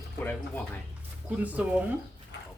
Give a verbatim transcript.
ผู้ใดผู้มอบให้คุณสง